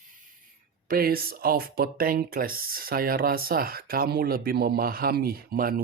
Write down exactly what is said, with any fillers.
Pace of Potentialist, saya rasa kamu lebih memahami manusia